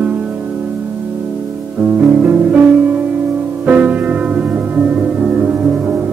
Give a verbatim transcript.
(no speech)